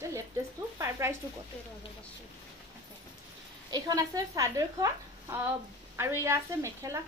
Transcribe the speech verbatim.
লেপটেছটো প্ৰাইচটো কত এইখন আছে চাদৰখন আৰু ইয়া আছে মেখেলা